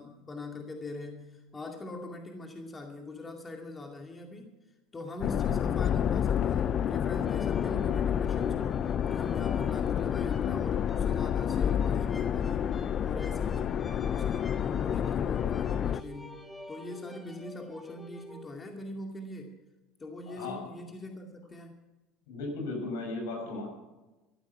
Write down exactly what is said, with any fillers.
बना करके दे रहे हैं। आजकल ऑटोमेटिक मशीन्स आ गई हैं, गुजरात साइड में ज़्यादा है अभी, तो हम इस चीज़ का फ़ायदा उठा सकते हैं, प्रेफरेंस दे सकते हैं ऑटोमेटिक मशीन्स को। हम यहाँ पर ला कर लगाएं अपना और उससे ज़्यादा सेल बढ़ेगी और ऐसी मशीन। तो ये सारी बिजनेस अपॉर्चुनिटीज़ भी तो हैं गरीबों के लिए, तो वो ये ये चीज़ें कर सकते हैं। बिल्कुल बिल्कुल, मैं ये बात तो